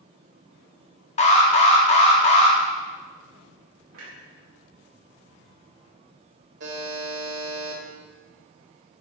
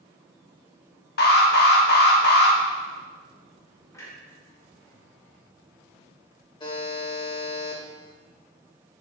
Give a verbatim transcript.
(no speech)